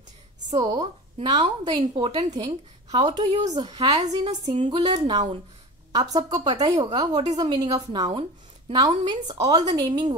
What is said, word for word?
So now the important thing, how to use has in a singular noun. आप सबको पता ही होगा what is the meaning of noun. Noun means all the naming